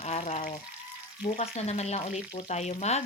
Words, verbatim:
araw. Bukas na naman lang ulit po tayo mag